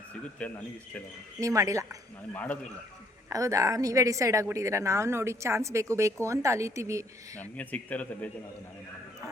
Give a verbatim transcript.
ಸಿಗುತ್ತೆ, ನನಗೆ ಇಷ್ಟ ಇಲ್ಲ. ನೀವು ಮಾಡಿಲ್ಲ? ನಾನು ಮಾಡೋದಿಲ್ಲ. ಹೌದಾ? ನೀವೇ ಡಿಸೈಡ್ ಆಗಿಬಿಟ್ಟಿದ್ದೀರಾ? ನಾವು ನೋಡಿ ಚಾನ್ಸ್ ಬೇಕು ಬೇಕು ಅಂತ ಅಲಿತೀವಿ. ನಮಗೆ ಸಿಗ್ತಾ ಇರುತ್ತೆ ಬೇಜಾರು. ನಾನೇ